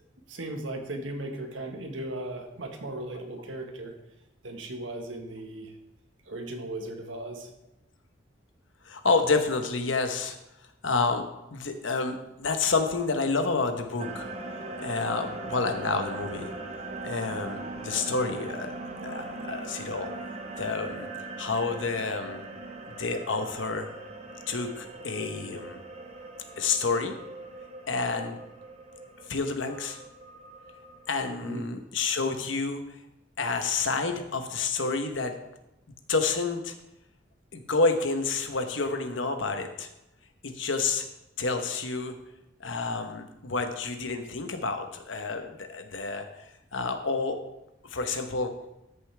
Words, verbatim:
seems like they do make her kind of into a much more relatable character than she was in the original Wizard of Oz. Oh, definitely, yes. Um, th- um, that's something that I love about the book. Uh, well, and now the movie, um, the story, uh, uh, you know, the, um, how the um, the author took a, a story and filled the blanks and showed you a side of the story that doesn't go against what you already know about it. It just tells you um, what you didn't think about. Uh, the, the uh, or, for example,